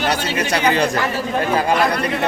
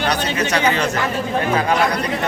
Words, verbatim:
চাকরি আছে টাকা লাগাতে